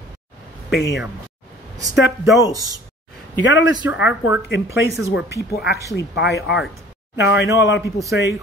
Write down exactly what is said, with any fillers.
Bam. Step dos. You got to list your artwork in places where people actually buy art. Now, I know a lot of people say,